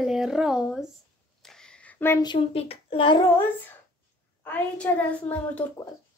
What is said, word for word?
roz. Mai am și un pic la roz. Aici, dar sunt mai mult turcoaz.